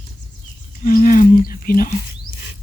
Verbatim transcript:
งามนี่จ้ะพี่น้อง